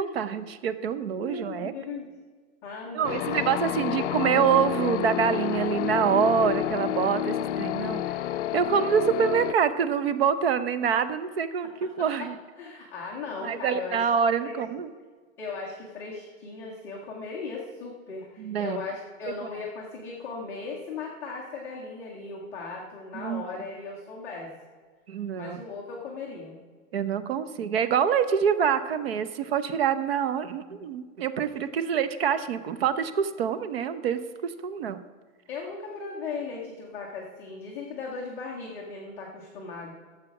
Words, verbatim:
vontade. Eu tenho nojo, eca. Não, esse negócio assim de comer ovo da galinha ali na hora que ela bota esses trem, não. Eu como no supermercado, que eu não vi botando nem nada, não sei como que foi. Ah, não, Mas cara, ali eu acho na hora eu não como. Eu acho que fresquinho assim eu comeria super. Eu Não. acho que eu Eu não ia conseguir comer se matasse a galinha ali, o pato, na como. hora e eu soubesse. Mas Não. o ovo eu comeria. Eu não consigo. É igual leite de vaca mesmo. Se for tirado na hora, hum, hum, hum. eu prefiro aqueles leite de caixinha. Com falta de costume, né? Eu não tenho esse costume, não. Eu nunca provei leite de vaca assim. Dizem que dá dor de barriga quem não tá acostumado.